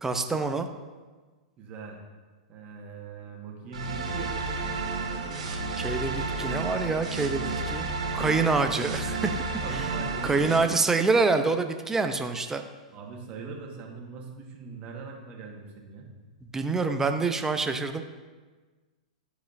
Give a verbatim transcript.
Kastamonu. Güzel. Ee, bakayım. Keyle bitki ne var ya? Keyle bitki. Kayın ağacı. Kayın ağacı sayılır herhalde. O da bitki yani sonuçta. Abi sayılır da sen bunu nasıl düşündün? Nereden aklına geldi bu senin ya? Bilmiyorum, ben de şu an şaşırdım.